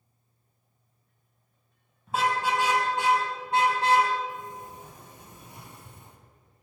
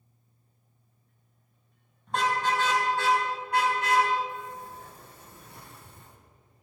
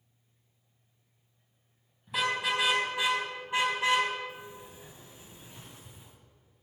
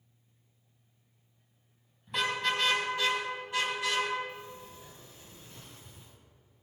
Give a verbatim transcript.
(no speech)